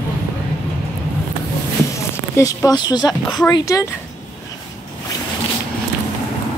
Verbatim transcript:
This bus was at Croydon.